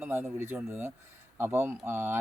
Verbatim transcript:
എന്നായിരുന്നു വിളിച്ചുകൊണ്ടിരുന്നത്. അപ്പം